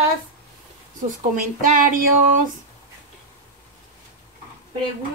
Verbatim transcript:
sus comentarios, preguntas.